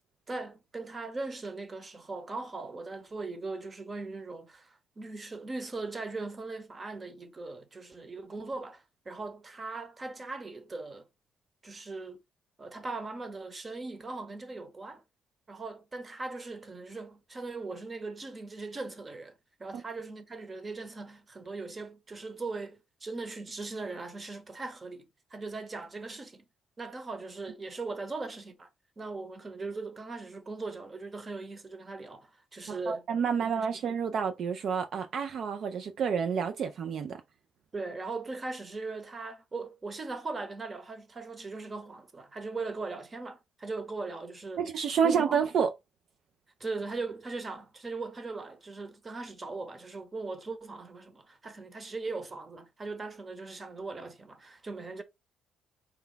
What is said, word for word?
在跟他认识的那个时候，刚好我在做一个就是关于那种绿色绿色债券分类法案的一个就是一个工作吧。然后他他家里的就是呃他爸爸妈妈的生意刚好跟这个有关。然后但他就是可能就是相当于我是那个制定这些政策的人，然后他就是那他就觉得这些政策很多有些就是作为真的去执行的人来说其实不太合理，他就在讲这个事情。那刚好就是也是我在做的事情吧。那我们可能就是这个刚开始是工作交流，觉得很有意思，就跟他聊，就是再慢慢慢慢深入到，比如说呃爱好啊，或者是个人了解方面的。对。然后最开始是因为他，我我现在后来跟他聊，他他说其实就是个幌子吧，他就为了跟我聊天嘛，他就跟我聊就是那就是双向奔赴。对对对，他就他就想，他就问，他就来，就是刚开始找我吧，就是问我租房什么什么，他肯定他其实也有房子，他就单纯的就是想跟我聊天嘛，就每天就